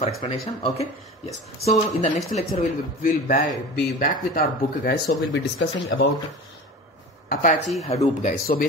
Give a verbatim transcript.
for explanation. Okay, yes. So in the next lecture we'll we'll back, be back with our book, guys. So we'll be discussing about Apache Hadoop, guys. So basically